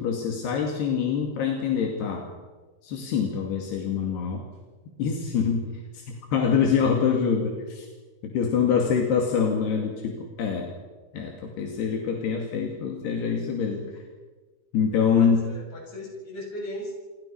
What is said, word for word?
processar isso em mim para entender, tá? Isso sim, talvez seja um manual. E sim, quadros de autoajuda. A questão da aceitação, né? Do tipo, é, é, talvez seja o que eu tenha feito, seja isso mesmo. Então... Pode ser, pode ser inexperiência.